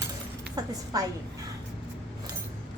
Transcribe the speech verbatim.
satisfying.